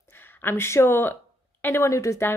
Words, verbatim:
I'm sure anyone who does